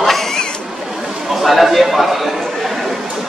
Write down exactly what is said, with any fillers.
Masalah dia Pak.